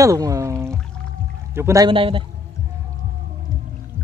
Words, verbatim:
luôn. Dục bên đây bên đây bên đây.